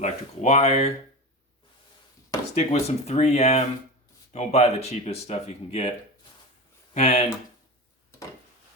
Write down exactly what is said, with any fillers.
electrical wire. Stick with some three M. Don't buy the cheapest stuff you can get. Pen.